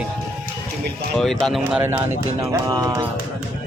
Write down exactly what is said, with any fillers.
O itanong na rin natin ng mga